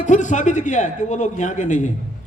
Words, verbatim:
खुद साबित किया है कि वो लोग यहाँ के नहीं हैं।